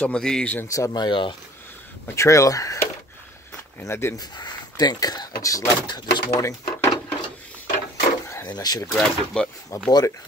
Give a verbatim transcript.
some of these inside my uh, my trailer, and I didn't think. I just left this morning, and I should have grabbed it, but I bought it